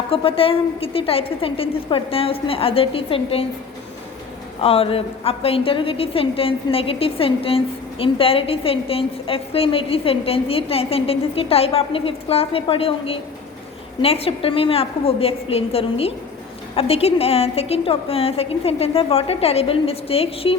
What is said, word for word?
आपको पता है हम कितने टाइप के सेंटेंसेस पढ़ते हैं, उसमें अजर्टिव सेंटेंस और आपका interrogative sentence, negative sentence, imperative sentence, exclamatory sentence, ये सेंटेंसेस के टाइप आपने फिफ्थ क्लास में पढ़े होंगे। नेक्स्ट चैप्टर में मैं आपको वो भी एक्सप्लेन करूँगी। अब देखिए सेकंड सेकंड सेंटेंस है, what a terrible mistake she